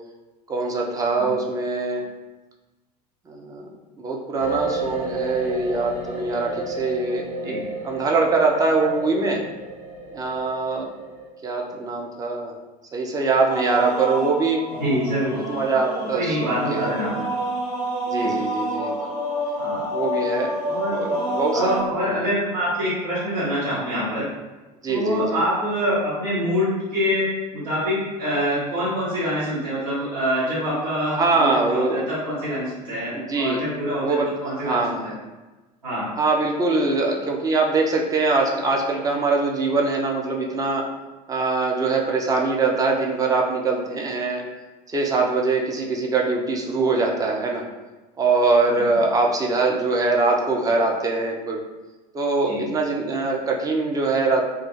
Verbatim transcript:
कौन-सा था उसमें अ, बहुत पुराना सॉन्ग है, ये याद तो नहीं आ रहा ठीक से। एक अंधा लड़का रहता है वो मूवी में। अ, क्या तो नाम था? सही से याद नहीं आ रहा, पर वो भी बहुत ज़रूर। मज़ा आता था कोई नहीं, सुन बात के। होता रहना। जी, जी, जी, जी, एकदम। हाँ। वो भी है और और बहुत सा अ, और अगर मैं आपसे एक प्रश्न करना चाहूँ यहाँ पर, जी, तो जी, जी। आप अपने मूड के मुताबिक अ, कौन-कौन से गाने सुनते हैं? मतलब अ, जब आपका मूड हाँ, अच्छा होता है, वो तब कौन से गाने सुनते हैं? और जी, जब बुरा होता वो है, बत तब कौन से गाने सुनते हाँ। हैं? हाँ। हाँ, बिल्कुल अ, क्योंकि आप देख सकते हैं आज आजकल का हमारा जो जीवन है ना मतलब इतना अ, जो है परेशानी रहता है, दिन भर आप निकलते हैं, छह सात बजे किसी-किसी का ड्यूटी शुरू हो जाता है, है ना? और हुँ। आप सीधा जो है रात को घर आते हैं, ब तो जी। इतना जिन अ, कठिन जो है रात